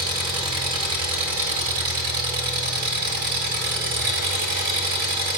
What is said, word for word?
(no speech)